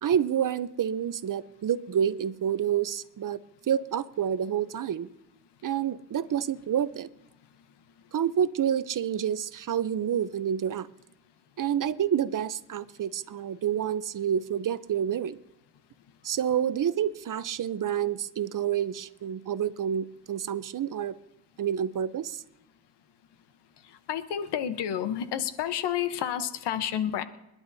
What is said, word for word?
I've worn things that look great in photos but felt awkward the whole time, and that wasn't worth it. Comfort really changes how you move and interact, and I think the best outfits are the ones you forget you're wearing. So, do you think fashion brands encourage um, overcome consumption or, I mean, on purpose? I think they do, especially fast fashion brands.